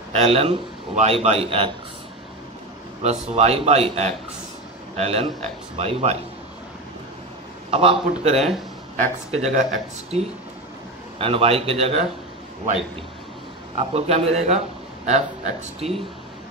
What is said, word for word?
ln y by x plus y by x ln x by y। अब आप put करें x के जगह xt एंड y के जगह yt, आपको क्या मिलेगा f x t